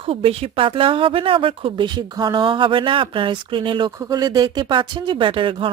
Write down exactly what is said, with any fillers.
খুব বেশি পাতলা হবে না, আবার খুব বেশি ঘনও হবে না। আপনারা স্ক্রিনে লক্ষ্য করলে দেখতে পাচ্ছেন যে ব্যাটারের ঘন